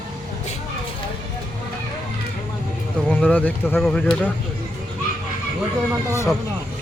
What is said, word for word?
তো বন্ধুরা দেখতে থাকো ভিডিওটা। সব